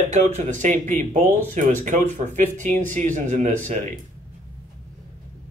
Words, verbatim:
Head coach of the Saint Pete Bulls, who has coached for fifteen seasons in this city.